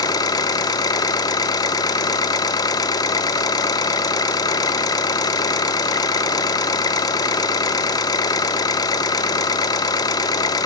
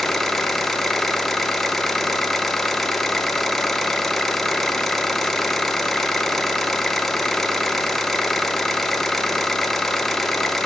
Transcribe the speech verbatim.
(no speech)